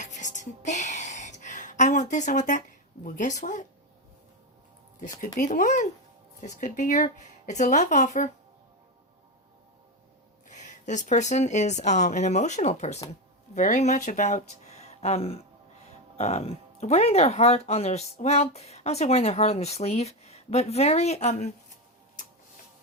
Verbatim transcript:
breakfast in bed. I want this, I want that. Well, guess what? This could be the one. This could be your, it's a love offer. This person is um, an emotional person. Very much about um, um, wearing their heart on their, well, I don't say wearing their heart on their sleeve, but very, um,